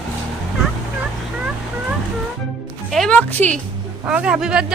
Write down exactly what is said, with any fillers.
এই বক্সি আমাকে happy birthday